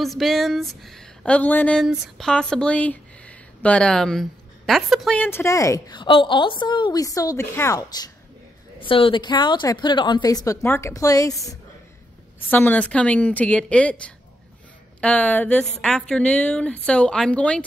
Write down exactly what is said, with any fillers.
those bins of linens, possibly. But um, that's the plan today. Oh, also, we sold the couch. So the couch, I put it on Facebook Marketplace. Someone is coming to get it uh, this afternoon. So I'm going to